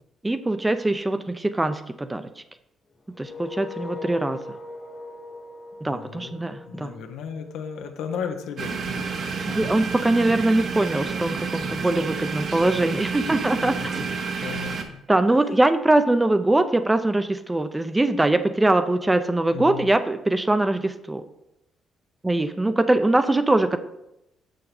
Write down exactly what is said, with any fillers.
И получается еще вот мексиканские подарочки. Ну, то есть получается у него три раза. Да, потому что да, да. Наверное, это это нравится ребенку. Не, он пока, наверно, не понял, что он в каком-то более выгодном положении. Да, ну вот я не праздную Новый год, я праздную Рождество. Вот здесь, да, я потеряла, получается, Новый год, и Мгм. я п перешла на Рождество. На их. Ну, католи у нас уже тоже кат